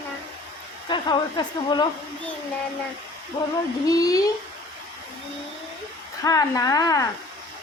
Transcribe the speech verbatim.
क्या खाओगे कस के बोलो बोलो घी खाना